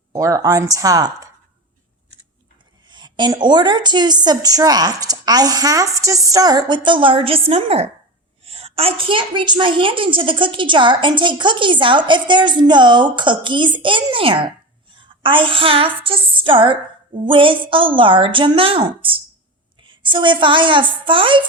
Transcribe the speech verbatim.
or on top. In order to subtract, I have to start with the largest number. I can't reach my hand into the cookie jar and take cookies out if there's no cookies in there. I have to start with a large amount. So if I have five